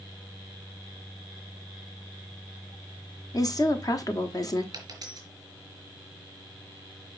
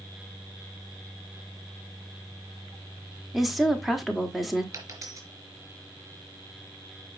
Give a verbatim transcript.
It's still a profitable business.